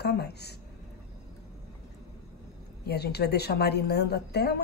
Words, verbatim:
ficar mais. E a gente vai deixar marinando até amanhã.